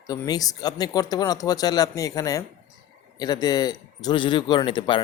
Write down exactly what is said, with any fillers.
তো মিক্স আপনি করতে পারেন, অথবা চাইলে আপনি এখানে এটা দিয়ে ঝুরি ঝুরি করে নিতে পারেন।